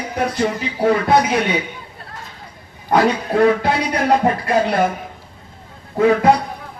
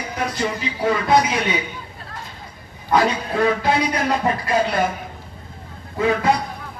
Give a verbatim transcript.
तर शेवटी कोर्टात गेले आणि कोर्टाने त्यांना फटकारलं. कोर्टात